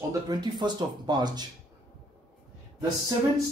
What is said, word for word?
on the twenty-first of March, the seventh